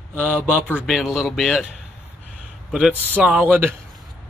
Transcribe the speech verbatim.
Uh, bumper's bent a little bit, but it's solid.